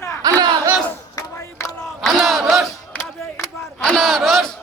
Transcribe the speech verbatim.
আনারস সবাই বলো আনারস যাবে এবার আনারস